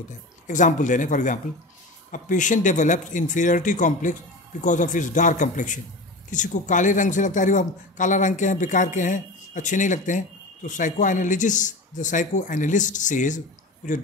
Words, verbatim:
होता है। एग्जाम्पल दे रहे हैं, for example a patient develops inferiority complex because of his dark complexion. किसी को काले रंग से लगता है, वो काला रंग के हैं, बेकार के हैं, अच्छे नहीं लगते हैं, तो psycho analyst the psycho analyst says, जो